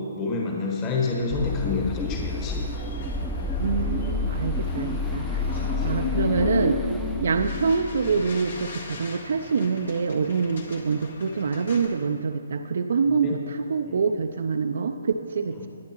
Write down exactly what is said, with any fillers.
몸에 맞는 사이즈를 선택하는 게 가장 중요하지. 음, 알겠어요. 그러면은 양평 쪽으로 그렇게 자전거 탈 수 있는데 어딘지 먼저 그걸 좀 알아보는 게 먼저겠다. 그리고 한 번 더 타보고 결정하는 거. 그치, 그치.